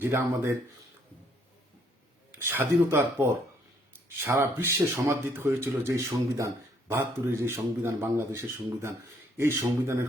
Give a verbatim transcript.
যেটা আমাদের স্বাধীনতার পর সারা বিশ্বে সমাদৃত হয়েছিল, যেই সংবিধান বাহাত্তরের যে সংবিধান, বাংলাদেশের সংবিধান, এই সংবিধানের